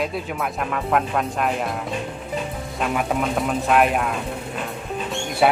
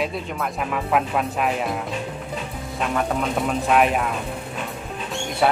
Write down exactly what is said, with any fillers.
Itu cuma sama fan-fan saya, sama teman-teman saya. Nah,